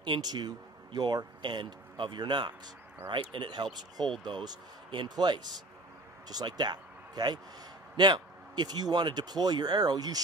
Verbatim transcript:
into your end of your nocks, all right? And it helps hold those in place, just like that, okay? Now, if you want to deploy your arrow, you